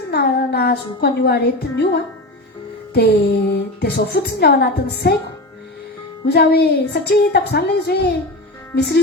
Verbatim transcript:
nahazo-ko an'io aretiny io a dia dia zao fotsiny ao anatin'ny saiko io za hoe satria hitako izany ilay izy hoe misy